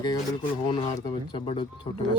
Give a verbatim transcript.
बिल्कुल होनहार था बच्चा, बड़ा छोटा